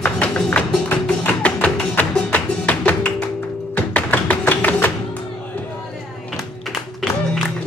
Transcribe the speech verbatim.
(no speech)